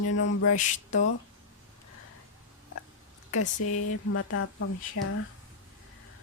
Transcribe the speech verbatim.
nyo ng brush to. Kasi matapang siya.